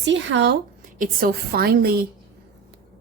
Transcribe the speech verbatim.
See how it's so finely